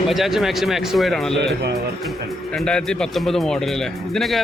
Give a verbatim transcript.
Bajaj maximum X wide ആണല്ലോ, രണ്ടായിരത്തി പത്തൊമ്പത് മോഡൽ അല്ലേ ഇതിനൊക്കെ?